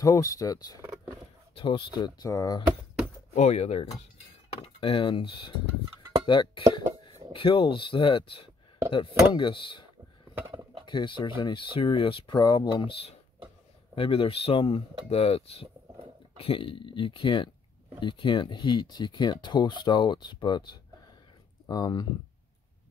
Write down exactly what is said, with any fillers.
toast it, toast it, uh, oh yeah, there it is, and that kills that, that fungus in case there's any serious problems. Maybe there's some that can't, you can't, you can't heat, you can't toast out, but, um,